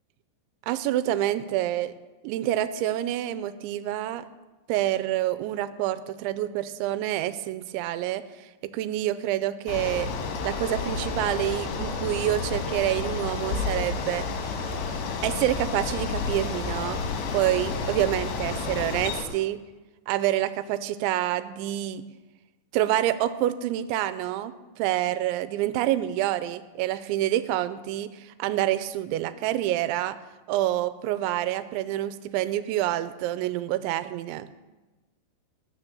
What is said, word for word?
Assolutamente, l'interazione emotiva per un rapporto tra due persone è essenziale e quindi io credo che la cosa principale in cui io cercherei in un uomo sarebbe essere capaci di capirmi, no? Poi ovviamente essere onesti, avere la capacità di trovare opportunità, no? Per diventare migliori e alla fine dei conti andare su della carriera o provare a prendere uno stipendio più alto nel lungo termine.